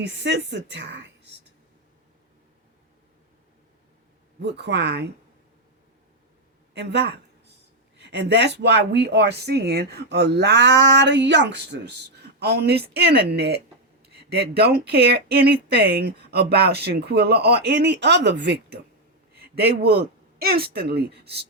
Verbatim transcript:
desensitized with crime and violence. And that's why we are seeing a lot of youngsters on this internet that don't care anything about Shanquella or any other victim. They will instantly